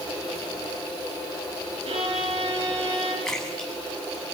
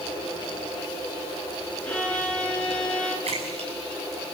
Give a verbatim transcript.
(no speech)